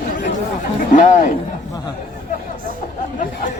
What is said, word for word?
nine.